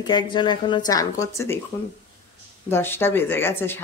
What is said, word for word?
একজন এখনো চান করছে, দেখুন দশটা বেজে গেছে।